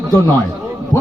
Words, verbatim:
নয়।